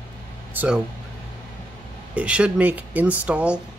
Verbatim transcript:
So it should make install